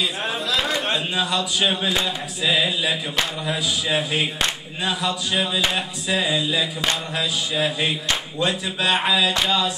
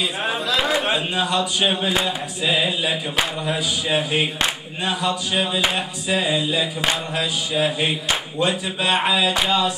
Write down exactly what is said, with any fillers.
نهض شبل حسين الأكبر هالشهيد، نهض شبل حسين الأكبر هالشهيد، واتبع جاسم